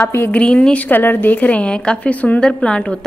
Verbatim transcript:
आप ये greenish colour देख रहे हैं, काफ़ी सुंदर प्लांट होता है।